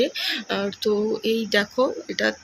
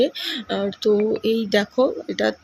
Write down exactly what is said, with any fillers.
তো এই দেখো এটা